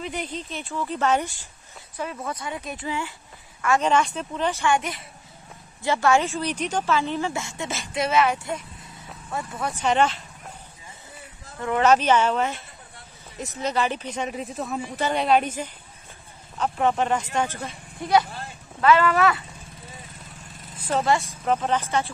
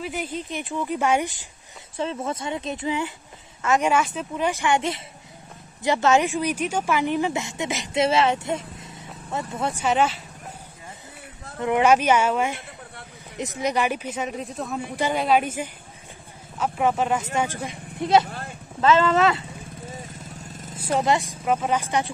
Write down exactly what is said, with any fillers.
अभी देखिए केचुओं की बारिश। सभी बहुत सारे केचुए हैं आगे रास्ते पूरा। शायद जब बारिश हुई थी तो पानी में बहते बहते हुए आए थे और बहुत सारा रोड़ा भी आया हुआ है, इसलिए गाड़ी फिसल रही थी तो हम उतर गए गाड़ी से। अब प्रॉपर रास्ता आ चुका है। ठीक है, बाय मामा। सो बस प्रॉपर रास्ता आ चुका है।